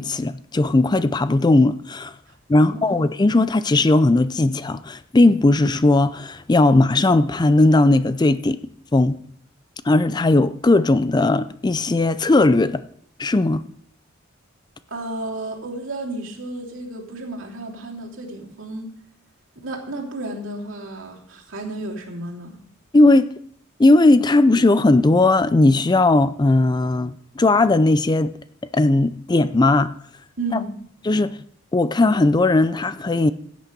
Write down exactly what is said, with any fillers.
起了，就很快就爬不动了。然后我听说它其实有很多技巧，并不是说要马上攀登到那个最顶峰，而是它有各种的一些策略的，是吗？呃，我不知道你说的这个不是马上攀到最顶峰，那那不然的话还能有什么呢？因为因为它不是有很多你需要嗯、呃抓的那些嗯点吗？那嗯就是我看很多人他可以。